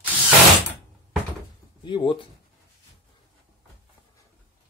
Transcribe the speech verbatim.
И вот